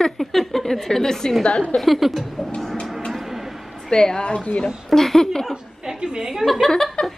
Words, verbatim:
Du synder. Det er gira. Ja, jeg er ikke med engang.